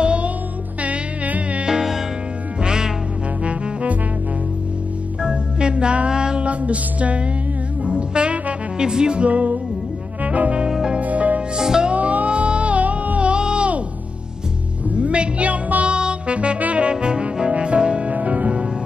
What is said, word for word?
And I'll understand if you go. So make your mark